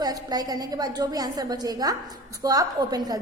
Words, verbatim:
तो अप्लाई करने के बाद जो भी आंसर बचेगा उसको आप ओपन कर